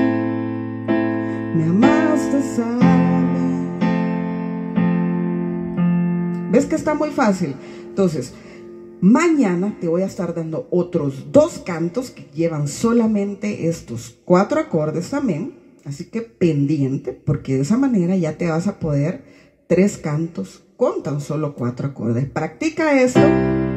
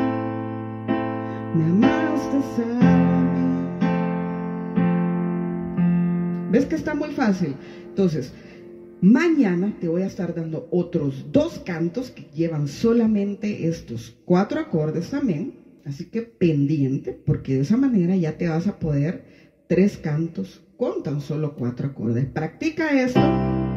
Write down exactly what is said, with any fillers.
me amaste a mí. ¿Ves que está muy fácil? Entonces, mañana te voy a estar dando otros dos cantos que llevan solamente estos cuatro acordes también. Así que pendiente, porque de esa manera ya te vas a poder tres cantos con tan solo cuatro acordes. Practica esto.